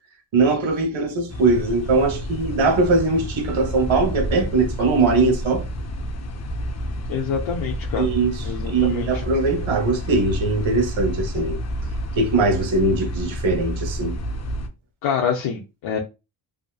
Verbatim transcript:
não aproveitando essas coisas. Então acho que dá para fazer um estica para São Paulo, que é perto, né? Que você falou, uma horinha só. Exatamente, cara. Isso, Exatamente. E aproveitar. Gostei, achei interessante, assim. O que que mais você me indica de diferente, assim? Cara, assim, é,